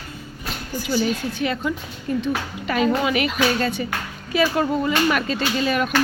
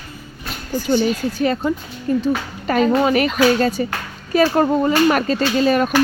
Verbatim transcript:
তো চলে এসেছি এখন, কিন্তু টাইমও অনেক হয়ে গেছে। কী আর করবো বলুন, মার্কেটে গেলে এরকম